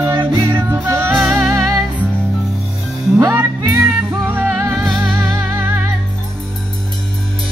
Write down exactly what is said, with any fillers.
What a beautiful voice. What a beautiful